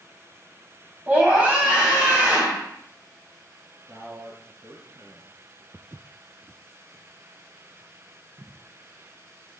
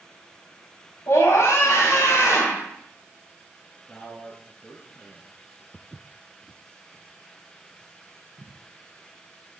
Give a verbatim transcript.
Dauert durch.